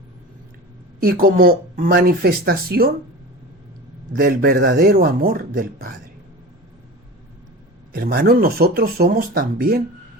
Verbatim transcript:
y como manifestación del verdadero amor del Padre. Hermanos, nosotros somos también